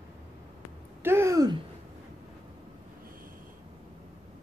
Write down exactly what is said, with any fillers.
Dude.